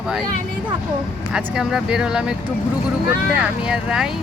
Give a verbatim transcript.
আজকে আমরা বেরোলাম একটু ঘুরু ঘুরু করতে, আমি আর রাই।